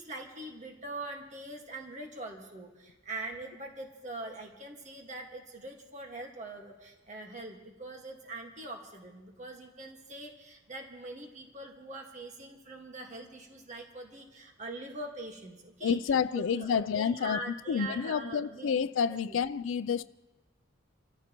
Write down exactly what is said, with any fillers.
slightly bitter and taste and rich also. And it, but it's uh, I can say that it's rich for health, uh, uh, health, because it's antioxidant. Because you can say that many people who are facing from the health issues, like for the uh, liver patients, okay, Exactly, uh, exactly. they And uh, some, they see, are many of uh, them they, say that yes, we yes. can give the